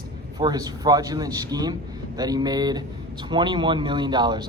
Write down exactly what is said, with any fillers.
for his fraudulent scheme that he made twenty-one million dollars